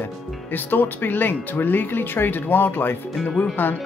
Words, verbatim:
is thought to be linked to illegally traded wildlife in the Wuhan